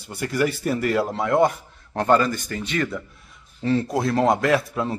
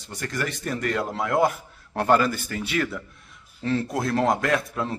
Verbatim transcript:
Se você quiser estender ela maior, uma varanda estendida, um corrimão aberto para não